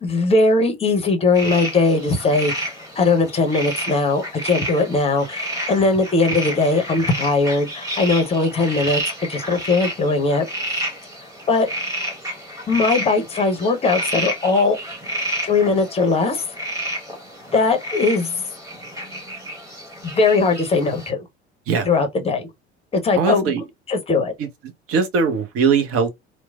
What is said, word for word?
Very easy during my day to say, "I don't have ten minutes now, I can't do it now," and then at the end of the day, I'm tired, I know it's only ten minutes, I just don't feel like doing it. But my bite-sized workouts that are all three minutes or less, that is very hard to say no to Yeah. throughout the day. It's like, "Oh, Honestly, just do it." it's just a really health